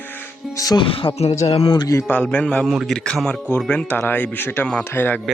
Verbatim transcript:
So আপনারা যারা মুরগি পালবেন বা মুরগির খামার করবেন তারা এই বিষয়টা মাথায় রাখবেন।